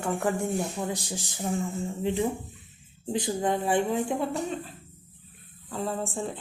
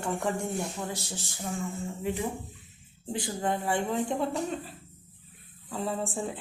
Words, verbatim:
কালকার দিন দুপুরের শেষ রান্না ভিডিও, বিশুদ্ধ লাইভও নিতে পারলাম না, আল্লাহ বাঁচালে।